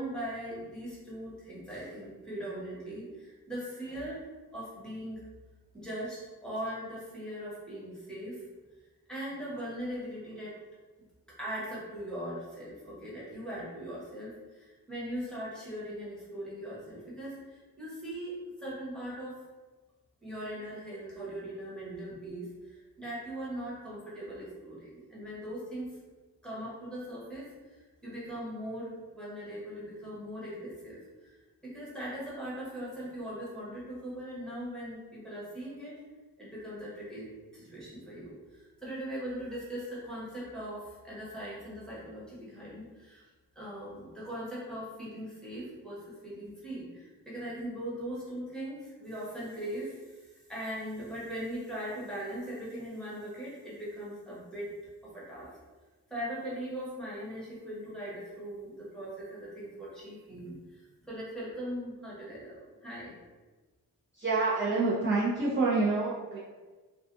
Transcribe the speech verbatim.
by these two things, I think, predominantly the fear of being judged or the fear of being safe, and the vulnerability that adds up to yourself, okay, that you add to yourself when you start sharing and exploring yourself, because you see certain part of your inner health or your inner mental peace that you are not comfortable exploring. And when those things come up to the surface, you become more vulnerable, you become more aggressive. Because that is a part of yourself you always wanted to cover, and now when people are seeing it, it becomes a tricky situation for you. So today we are going to discuss the concept of and the science and the psychology behind um, the concept of feeling safe versus feeling free. Because I think both those two things we often crave, and but when we try to balance everything in one bucket, it becomes a bit of a task. So I have a colleague of mine, and she's going to guide us through the process and the things what she feels. So let's welcome her together. Hi. Yeah, hello. Thank you for, you know,